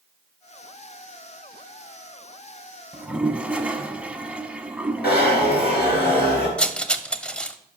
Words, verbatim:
(no speech)